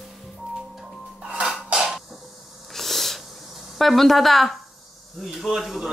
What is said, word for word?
빨리 문 닫아. 이거 가지고 놀아.